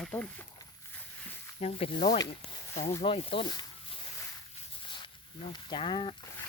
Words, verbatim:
ต้นยังเป็นร้อยสองร้อยต้นนอกจาก